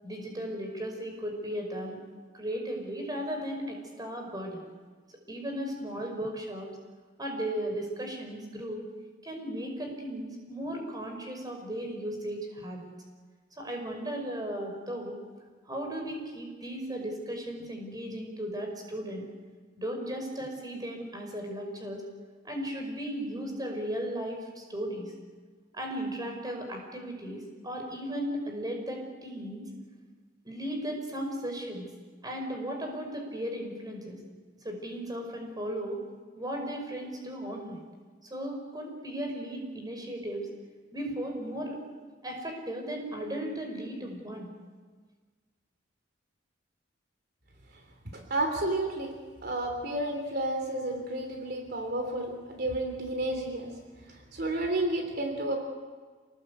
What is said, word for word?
Digital literacy could be done creatively rather than extra burden. So even a small workshops or di- discussions group can make a teens more conscious of their usage habits. So I wonder uh, though, how do we keep these uh, discussions engaging to that student? Don't just uh, see them as a lectures, and should we use the real life stories and interactive activities, or even let the teens lead that some sessions? And what about the peer influences? So teens often follow what their friends do online. So could peer lead initiatives be for more effective than adult lead one? Absolutely. Uh, peer influence is incredibly powerful during teenage years. So turning it into a